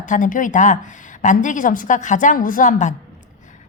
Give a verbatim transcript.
나타낸 표이다. 만들기 점수가 가장 우수한 반.